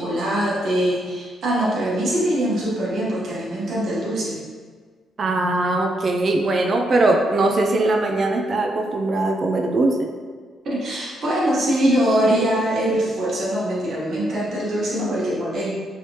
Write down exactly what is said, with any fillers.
chocolate. Ah, no, pero a mí sí me iría súper bien porque a mí me encanta el dulce. Ah, ok, bueno, pero no sé si en la mañana estás acostumbrada a comer dulce. Bueno, sí, yo haría el esfuerzo, no mentira, a mí me encanta el dulce en cualquier momento.